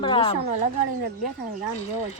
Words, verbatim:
નિશાનો લગાડીને બેઠા છે આમ જેવો